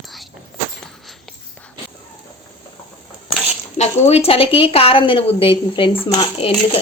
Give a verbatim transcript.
నాకు ఈ చలికి కారం తినబుద్ధి అవుతుంది ఫ్రెండ్స్. మా ఎందుకు